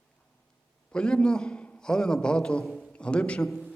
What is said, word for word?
Поємно, але набагато глибше.